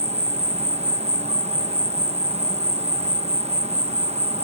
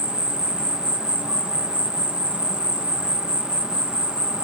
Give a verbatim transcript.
(no speech)